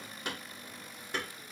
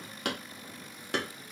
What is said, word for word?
(no speech)